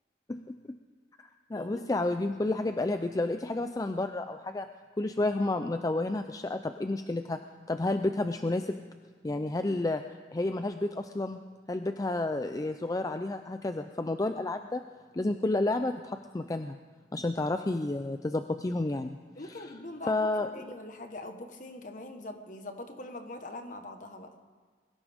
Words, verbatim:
لأ بُصّي عاوزين كل حاجة يبقى ليها بيت، لو لقيتِ حاجة مثلًا برّه أو حاجة كل شوية هُم متوّهينها في الشقة، طَب إيه مشكلتها؟ طَب هل بيتها مش مناسب؟ يعني هل هي ما لهاش بيت أصلًا؟ هل بيتها آآ صغيّر عليها؟ هكذا. فموضوع الألعاب ده لازم كل لعبة تتحط في مكانها، عشان تعرفي تضبّطيهم يعني. ممكن اجيب لهم ف بقى بوكس تاني ولا حاجة، او بوكسين كمان يظب- يظبطوا كل مجموعة العاب مع بعضها بقى.